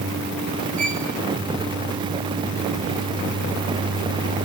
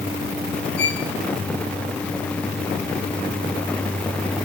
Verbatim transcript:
(no speech)